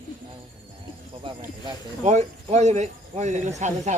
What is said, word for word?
เพราะว่ามันถือว่าโอ้ยโอ้ยยังไงโอ้ยรสชาติรสชาติ